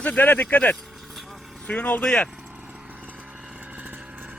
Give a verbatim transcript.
Dere dikkat et. Suyun olduğu yer.